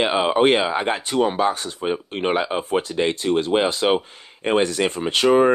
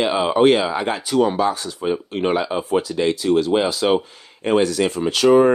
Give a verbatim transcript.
Yeah, uh, oh yeah, I got two unboxings for, you know, like uh, for today too as well. So anyways, it's Infamatured.